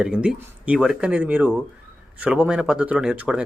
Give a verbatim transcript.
జరిగింది. ఈ వర్క్ అనేది మీరు సులభమైన పద్ధతిలో నేర్చుకోవడమే